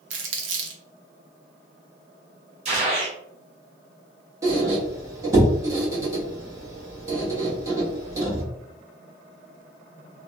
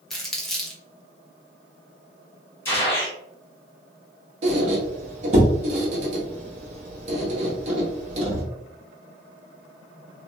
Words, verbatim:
(no speech)